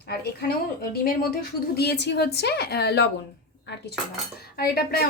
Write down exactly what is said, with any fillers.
আর এখানেও ডিমের মধ্যে শুধু দিয়েছি হচ্ছে লবণ, আর কিছু না। আর এটা প্রায়